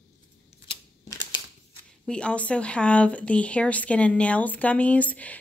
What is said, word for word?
We also have the Hair, Skin, and Nails gummies.